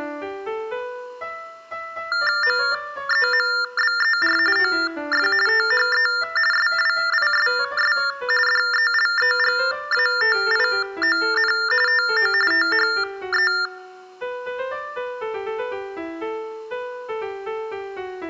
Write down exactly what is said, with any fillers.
(no speech)